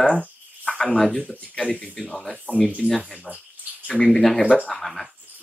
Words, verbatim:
akan maju ketika dipimpin oleh pemimpin yang hebat. Pemimpin yang hebat amanat.